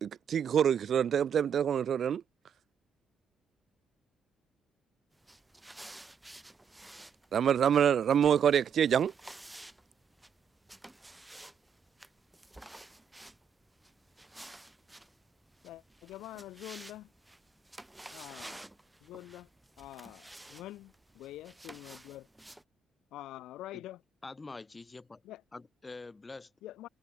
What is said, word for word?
tikhore tem tem tem tem ram ram ram kore kecil jang Gimana zona ah zona ah ngan buaya sungai blur ah rider adma cici apa blast